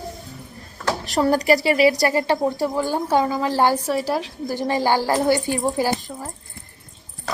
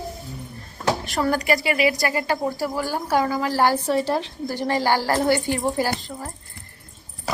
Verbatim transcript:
সোমনাথকে আজকে রেড জ্যাকেটটা পরতে বললাম, কারণ আমার লাল সোয়েটার, দুজনে লাল লাল হয়ে ফিরবো ফেরার সময়।